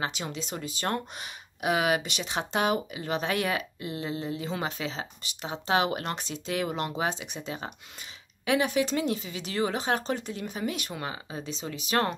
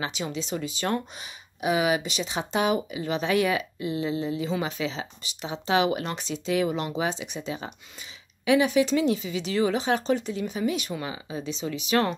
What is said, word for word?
نعطيهم دي سوليوشن باش يتخطاو الوضعيه اللي هما فيها، باش يتخطاو لانكسيتي ولانغواس اكسيتيرا. انا فات مني في فيديو الاخرى قلت اللي ما فماش هما دي سوليوشن،